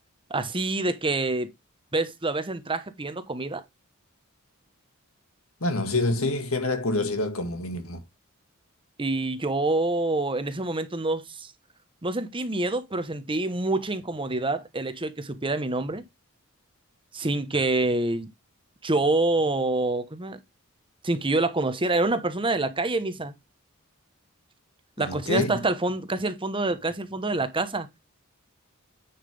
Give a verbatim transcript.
Así de que ves, lo ves en traje pidiendo comida. Bueno, sí, sí genera curiosidad como mínimo. Y yo en ese momento no, s- no sentí miedo, pero sentí mucha incomodidad el hecho de que supiera mi nombre sin que yo, ¿cómo se llama? Sin que yo la conociera. Era una persona de la calle, Misa. La Ok. cocina está hasta el fondo, casi al fondo de, casi al fondo de la casa.